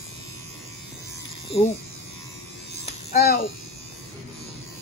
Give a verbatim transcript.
Oh. Ow.